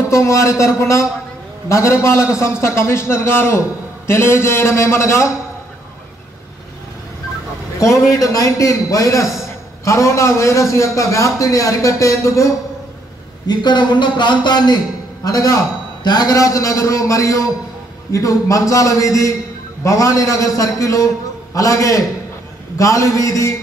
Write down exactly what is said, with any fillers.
ప్రభుత్వం వారి తరపున నగరపాలక సంస్థ కమిషనర్ గారు తెలియజేయడం ఏమనగా, Covid nineteen virus corona virus యొక్క వ్యాప్తిని అరికట్టేందుకు ఇక్కడ ఉన్న ప్రాంతాన్ని అనగా త్యాగరాజ నగరు మరియు ఇటు మంచాల వీధి, భవానీ నగర్ సర్కిల్, అలాగే గాలి వీధి,